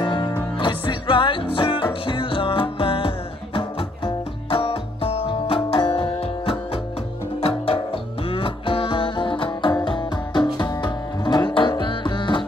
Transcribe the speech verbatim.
Is it right to kill a man? Mm-mm. Mm-mm.